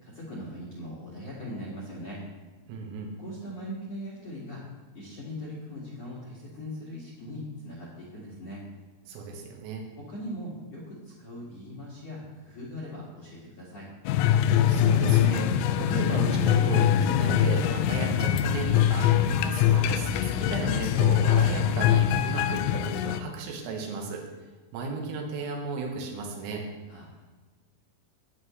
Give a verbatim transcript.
家族の雰囲気も穏やかになりますよね。うんうん。こうした前向きなやりとりが、一緒に取り組む時間を大切にする意識につながっていくんですね。そうですよね。他にもよく使う言い回しや工夫があれば教えてください。そうですね。例えばうちだと、みんなで早くちゃってとか、そうですね。みたいな返答をやったり、うまくいった時は拍手したりします。前向きな提案もよくしますね。あ、